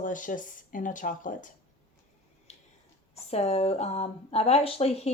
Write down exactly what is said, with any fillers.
delicious in a chocolate. So um, I've actually